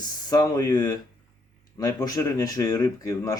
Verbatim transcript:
З самої найпоширенішої рибки в нашому